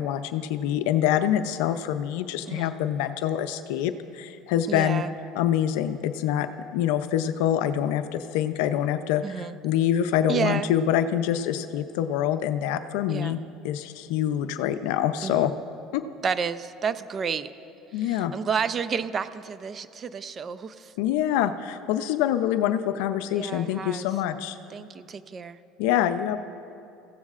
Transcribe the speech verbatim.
watching T V, and that in itself for me, just to have the mental escape has been Yeah. amazing. It's not, you know, physical, I don't have to think, I don't have to Mhm. leave if I don't want Yeah. to, but I can just escape the world, and that for Yeah. me is huge right now, Mhm. so That is that's great. Yeah. I'm glad you're getting back into the sh to the shows. Yeah. Well, this has been a really wonderful Yeah, conversation, it thank you so has. much. Thank you, take care. Yeah, you have